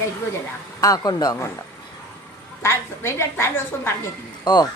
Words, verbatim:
ആ കൊണ്ടുപോകാം കൊണ്ടുപോകാം ഓ